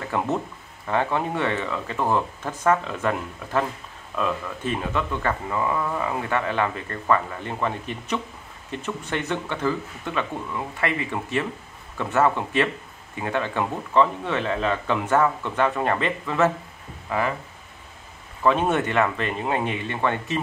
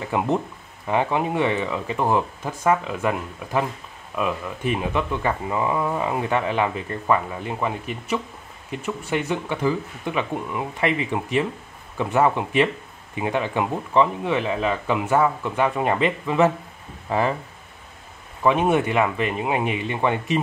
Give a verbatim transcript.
lại cầm bút. Đấy, có những người ở cái tổ hợp thất sát ở dần, ở thân, ở thìn, ở tuất tôi gặp nó người ta lại làm về cái khoản là liên quan đến kiến trúc, kiến trúc xây dựng các thứ, tức là cũng thay vì cầm kiếm, cầm dao, cầm kiếm thì người ta lại cầm bút. Có những người lại là cầm dao, cầm dao trong nhà bếp, vân vân. Có những người thì làm về những ngành nghề liên quan đến kim